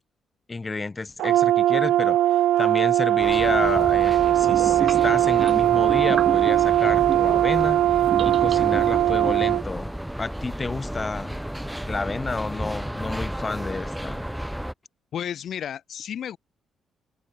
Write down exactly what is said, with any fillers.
ingredientes extra que quieres, pero también serviría, eh, si, si estás en el mismo día, podrías sacar tu avena y cocinarla a fuego lento. ¿A ti te gusta la avena o no? No muy fan de esta. Pues mira, sí me